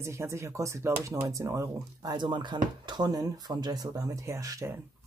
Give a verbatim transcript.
Sicher, sicher kostet, glaube ich, neunzehn Euro. Also man kann Tonnen von Gesso damit herstellen.